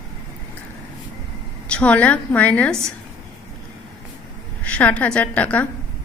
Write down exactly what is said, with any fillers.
ছ লাখ মাইনাস ষাট হাজার টাকা